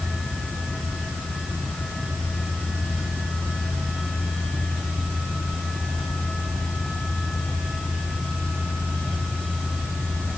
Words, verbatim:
(no speech)